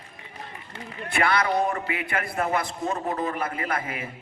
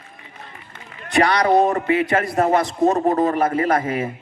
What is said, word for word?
चार ओव्हर बेचाळीस धावा स्कोर बोर्डवर लागलेला आहे.